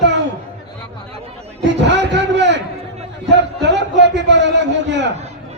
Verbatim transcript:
कि झारखंड में जब कलम कॉपी पर अलग हो गया